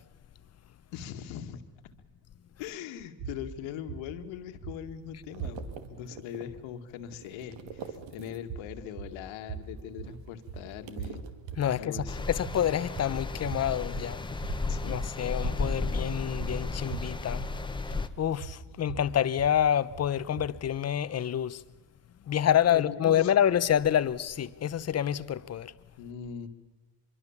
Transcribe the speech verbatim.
Pero al final igual vuelves como al mismo tema. Entonces la idea es como buscar, no sé, tener el poder de volar, de teletransportarme. No, es que esos, esos poderes están muy quemados ya. No sé, un poder bien, bien chimbita. Uf, me encantaría poder convertirme en luz. Viajar a la velocidad, moverme a la velocidad de la luz, sí, eso sería mi superpoder. Mm,